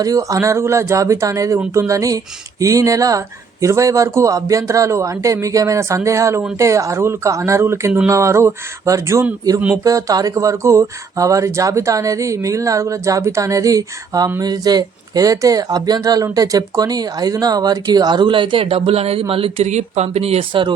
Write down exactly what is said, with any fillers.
మరియు అనర్హుల జాబితా అనేది ఉంటుందని ఈ నెల ఇరవై వరకు అభ్యంతరాలు అంటే మీకు ఏమైనా సందేహాలు ఉంటే అర్హులు అనర్హుల కింద ఉన్నవారు వారు జూన్ ఇరు ముప్పై తారీఖు వరకు వారి జాబితా అనేది మిగిలిన అర్హుల జాబితా అనేది మీరు ఏదైతే అభ్యంతరాలు ఉంటే చెప్పుకొని ఐదున వారికి అర్హులైతే డబ్బులు అనేది మళ్ళీ తిరిగి పంపిణీ చేస్తారు.